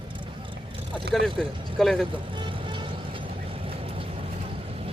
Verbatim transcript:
Chicken వేసుకొని chicken వేసేద్దాం.